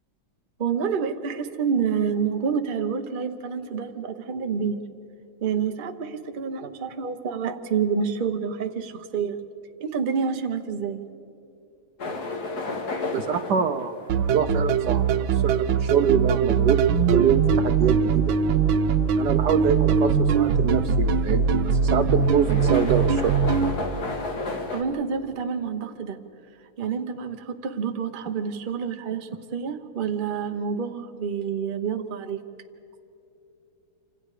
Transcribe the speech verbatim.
والله أنا بقيت باحس إن الموضوع بتاع الwork life balance ده بقى تحدي كبير، يعني ساعات باحس كده إن أنا مش عارفة أوزّع وقتي بين الشغل وحياتي الشخصية، أنت الدنيا ماشية معاك إزاي؟ بصراحة الموضوع فعلًا صعب، خصوصًا لمّا الشغل بيبقى مضغوط وكل يوم في تحديات جديدة. أنا باحاول دايمًا أخصص وقت لنفسي ولعيلتي، بس ساعات بتبوظ بسبب ضغط الشغل. طب أنت إزاي بتتعامل مع الضغط ده؟ يعني أنت بقى بتحط حدود واضحة بين الشغل والحياة الشخصية والّا الموضوع بي بيطغى عليك؟